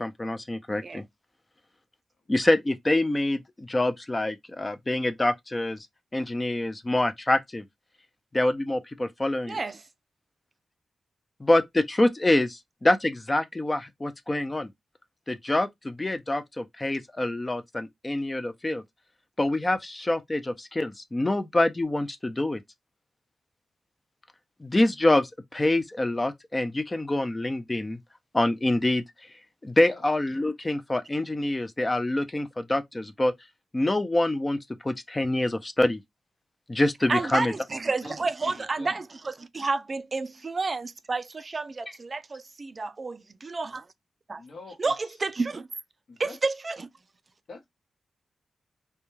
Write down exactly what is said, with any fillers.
I'm pronouncing it correctly. Yeah. You said if they made jobs like uh, being a doctors, engineers more attractive, there would be more people following it. Yes. But the truth is, that's exactly what what's going on. The job to be a doctor pays a lot than any other field. But we have shortage of skills. Nobody wants to do it. These jobs pays a lot, and you can go on LinkedIn, on Indeed. They are looking for engineers. They are looking for doctors, but no one wants to put ten years of study just to And become that a is doctor. because, wait, hold on. And that is because we have been influenced by social media to let us see that, oh, you do not have to do that. No, No, it's the truth. It's the truth.